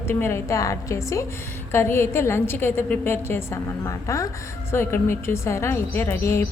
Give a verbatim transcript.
కొత్తిమీర అయితే యాడ్ చేసి కర్రీ అయితే లంచ్కి అయితే ప్రిపేర్ చేసామన్నమాట. సో ఇక్కడ మీరు చూసారా, ఇదే రెడీ అయిపోయింది.